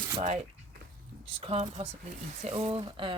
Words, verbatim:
Like, just can't possibly eat it all. Um,